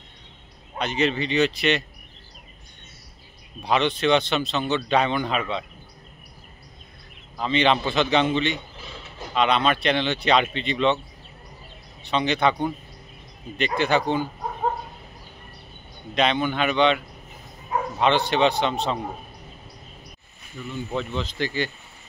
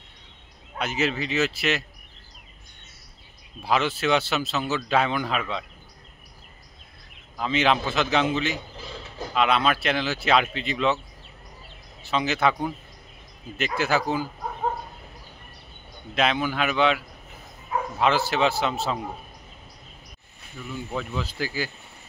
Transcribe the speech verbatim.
আজকের ভিডিও হচ্ছে ভারত সেবাশ্রম সংঘ ডায়মন্ড হারবার। আমি রামপ্রসাদ গাঙ্গুলি, আর আমার চ্যানেল হচ্ছে আরপিজি ব্লগ। সঙ্গে থাকুন, দেখতে থাকুন ডায়মন্ড হারবার ভারত সেবাশ্রম সংঘ। চলুন বজবজ থেকে